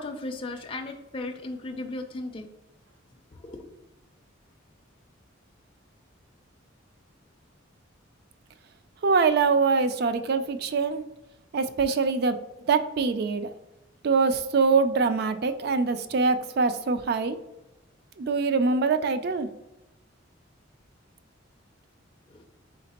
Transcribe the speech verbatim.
of research and it felt incredibly authentic. Oh, I love uh, historical fiction, especially the that period. It was so dramatic and the stakes were so high. Do you remember the title?